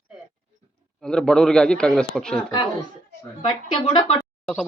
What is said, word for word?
ಅಂದ್ರೆ ಬಡವರಿಗಾಗಿ ಕಾಂಗ್ರೆಸ್ ಪಕ್ಷ ಐತೆ. ಬಟ್ಟೆ ಕೂಡ